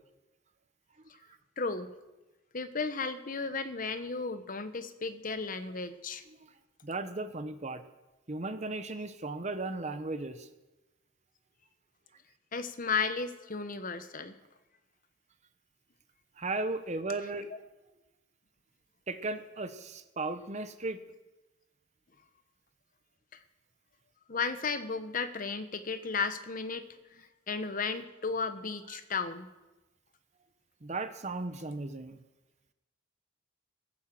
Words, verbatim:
True. People help you even when you don't speak their language. That's the funny part. Human connection is stronger than languages. A smile is universal. Have you ever taken a spoutness trip? Once I booked a train ticket last minute and went to a beach town. That sounds amazing.